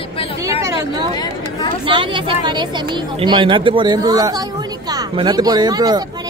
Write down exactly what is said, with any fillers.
Sí, pero no. Nadie se parece a mí. Okay. Imagínate, por ejemplo, no, la... soy única. Imagínate, por ejemplo.